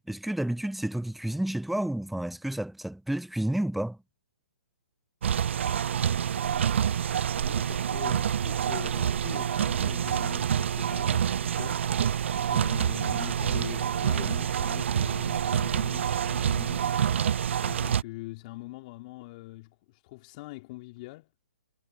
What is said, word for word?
Est-ce que d'habitude c'est toi qui cuisines chez toi ou enfin est-ce que ça, ça te plaît de cuisiner ou pas? Que c'est un moment vraiment, heu, je je trouve sain et convivial.